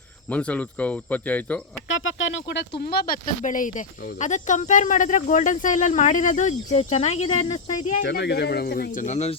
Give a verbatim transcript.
ಮನ್ಸಲ್ಲಿ ಉತ್ಪತ್ತಿ ಆಯಿತು. ಅಕ್ಕಪಕ್ಕನೂ ಕೂಡ ತುಂಬ ಭತ್ತದ ಬೆಳೆ ಇದೆ. ಅದಕ್ಕೆ ಕಂಪೇರ್ ಮಾಡಿದ್ರೆ ಗೋಲ್ಡನ್ ಸಾಯಿಲ್ ಅಲ್ಲಿ ಮಾಡಿರೋದು ಚೆನ್ನಾಗಿದೆ ಅನ್ನಿಸ್ತಾ ಇದೆಯಾ? ಚೆನ್ನಾಗಿದೆ ಮೇಡಮ್. ನನ್ನ